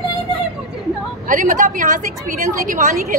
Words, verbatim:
नहीं नहीं मुझे ना। अरे मतलब आप यहाँ से एक्सपीरियंस लेके वहाँ नहीं खेल